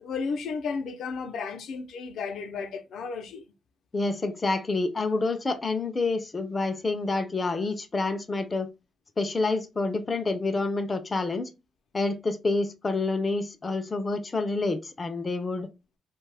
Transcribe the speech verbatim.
Evolution can become a branching tree guided by technology. Yes, exactly. I would also end this by saying that, yeah, each branch might uh, specialize for different environment or challenge. Earth, space, colonies, also virtual relates, and they would